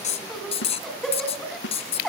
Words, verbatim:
(no speech)